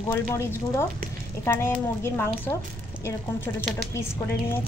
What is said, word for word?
গোলমরিচ গুঁড়ো, এখানে মুরগির মাংস এরকম ছোট ছোট পিস করে নিয়েছি।